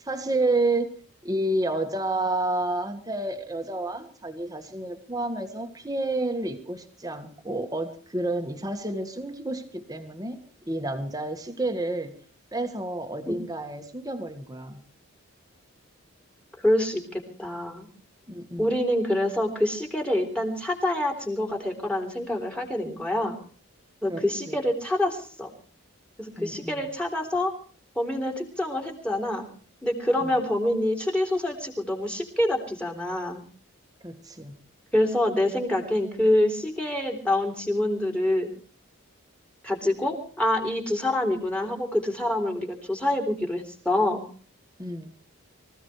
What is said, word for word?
사실 이 여자한테 여자와 자기 자신을 포함해서 피해를 입고 싶지 않고 어, 그런 이 사실을 숨기고 싶기 때문에 이 남자의 시계를 빼서 어딘가에 숨겨버린 거야. 그럴 수 있겠다. 음, 음. 우리는 그래서 그 시계를 일단 찾아야 증거가 될 거라는 생각을 하게 된 거야. 그래서 그 그렇지. 시계를 찾았어. 그래서 그 음, 시계를 음, 찾아서 범인을 특정을 했잖아. 근데 그러면 음. 범인이 추리소설치고 너무 쉽게 잡히잖아. 그렇지. 그래서 내 생각엔 그 시계에 나온 지문들을 가지고 아, 이 두 사람이구나 하고 그 두 사람을 우리가 조사해 보기로 했어. 음,